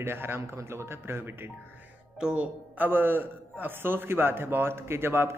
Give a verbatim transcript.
हराम का मतलब होता है प्रोहिबिटेड। तो अब अफसोस की बात है बहुत कि जब आप